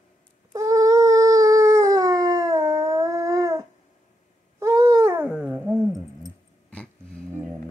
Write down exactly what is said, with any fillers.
(no speech)